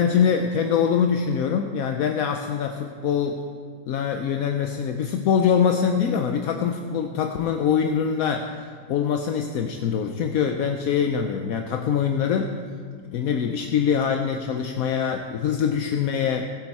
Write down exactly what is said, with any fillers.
Ben şimdi kendi oğlumu düşünüyorum. Yani ben de aslında futbolla yönelmesini, bir futbolcu olmasını değil ama bir takım futbol takımın oyununda olmasını istemiştim doğrusu. Çünkü ben şeye inanıyorum. Yani takım oyunları e, ne bileyim işbirliği haline çalışmaya, hızlı düşünmeye,